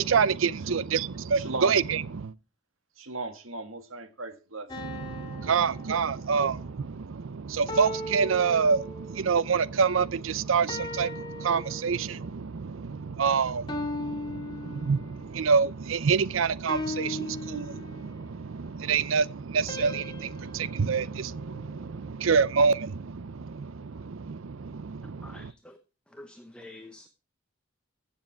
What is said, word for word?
trying to get into a different perspective. Go ahead, King. Shalom, shalom. Most High in Christ bless. Con, con. Uh, so folks can, uh, you know, want to come up and just start some type of conversation. Um, you know, any kind of conversation is cool. It ain't not necessarily anything particular at this current moment. For some days.